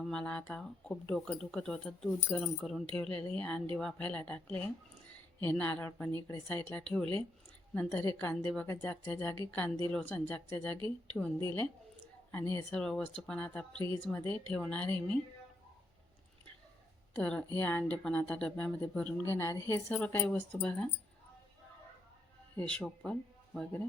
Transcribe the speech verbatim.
मला आता खूप डोकं दुखत होतं. दूध गरम करून ठेवलेले, अंडी वाफायला टाकले, हे नारळ पण इकडे साईडला ठेवले. नंतर हे कांदे बघा जागच्या जागी, कांदे लोसन जागच्या जागी ठेवून दिले. आणि हे सर्व वस्तू पण आता फ्रीजमध्ये ठेवणार आहे मी. तर हे अंडे पण आता डब्यामध्ये भरून घेणार. हे सर्व काही वस्तू बघा, हे शोपल वगैरे